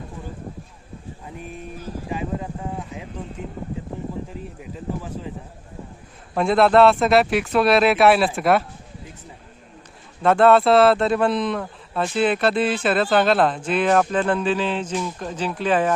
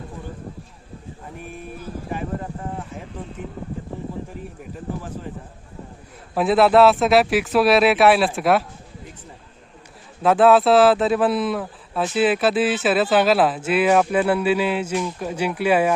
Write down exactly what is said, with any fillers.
पोरं आणि ड्रायव्हर आता आहेत दोन तीन, त्यातून कोणतरी भेटेल तो बसवायचा. म्हणजे दादा असं काय फिक्स वगैरे काय नसतं का? फिक्स नाही दादा. असं तरी पण अशी एखादी शर्यत सांगा ना जी आपल्या नंदीने जिंक जिंकली आहे.